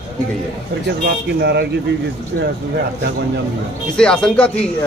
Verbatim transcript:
की गई है। सर किस बात की नाराजगी थी जिससे हत्या को अंजाम दिया? इसे आशंका थी